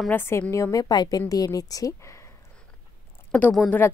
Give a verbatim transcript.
আমরা সেম নিয়মে পাইপিং দিয়ে নিচ্ছি। তো বন্ধুরা